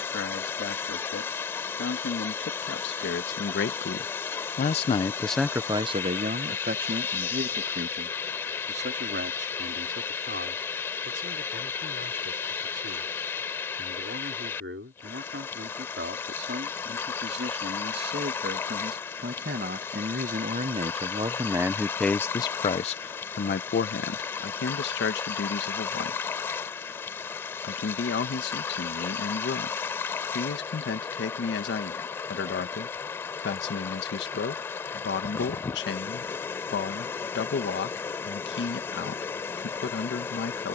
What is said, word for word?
cries Black Crowfoot, mounting in tip-top spirits and great glee. Last night, the sacrifice of a young, affectionate, and beautiful creature to such a wretch and in such a cause had seemed a thing too monstrous to succeed, and the longer he grew, the more confident he felt to sink into position and save her from his... I cannot, in reason or in nature, love the man who pays this price from my poor hand. I can discharge the duties of a wife. I can be all he seeks in me, and will. He is content to take me as I am, muttered Arthur, fastening as he spoke bottom bolt, chain, bar, double lock, and key out to put under my pillow.